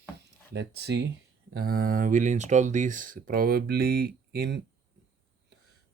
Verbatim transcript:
Let's see. Uh, we'll install these probably in